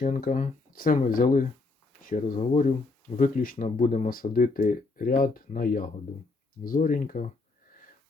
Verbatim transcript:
шинка. Це ми взяли, ще раз говорю, виключно будемо садити ряд на ягоду. Зорінька,